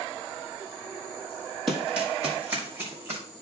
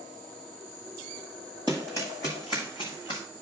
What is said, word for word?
(no speech)